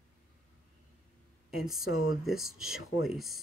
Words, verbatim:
And so this choice